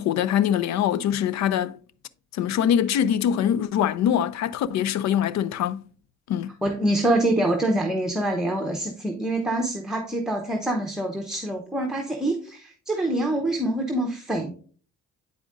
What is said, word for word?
虎的它那个莲藕，就是它的怎么说，那个质地就很软糯，它特别适合用来炖汤。嗯。我你说到这一点，我正想跟你说到莲藕的事情，因为当时他这道菜上的时候我就吃了，我忽然发现，诶，这个莲藕为什么会这么粉？